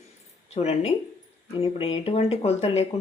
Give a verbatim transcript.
చూడండి, నేను ఇప్పుడు ఎటువంటి కొలత లేకుండా